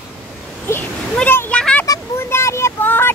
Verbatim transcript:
मुझे यहाँ तक बूंद आ रही है बहुत।